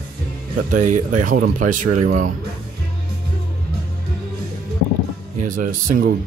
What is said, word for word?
but they, they hold in place really well. Here's a single